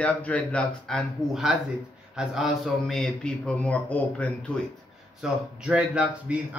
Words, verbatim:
have dreadlocks and who has it has also made people more open to it. So dreadlocks being